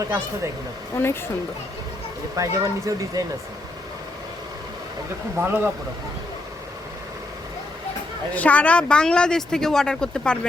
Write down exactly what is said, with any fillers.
কাজটা দেখুন অনেক সুন্দর। এই পায়জামার নিচেও ডিজাইন আছে, এটা খুব ভালো কাপড়। সারা বাংলাদেশ থেকে অর্ডার করতে পারবেন।